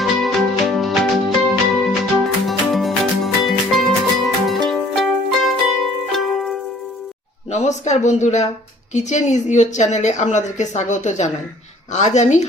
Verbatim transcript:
নমস্কার বন্ধুরা, kitchen is your চ্যানেলে আপনাদেরকে স্বাগত জানাই। আজ আমি